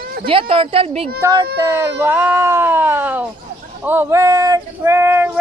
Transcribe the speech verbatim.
Yeah, turtle, big turtle. Wow. Oh, where, where, where?